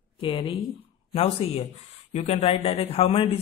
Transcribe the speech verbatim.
carry. Now see here, you can write direct how many digits